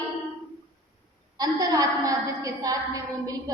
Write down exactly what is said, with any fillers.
अंतरात्मा जिसके साथ में वो मिलकर